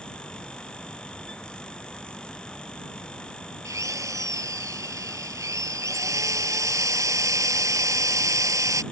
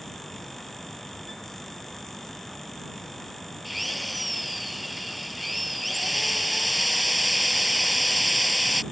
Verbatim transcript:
(no speech)